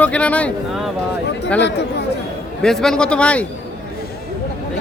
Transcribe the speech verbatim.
কেনা নাই? তাহলে বেচবেন কত ভাই?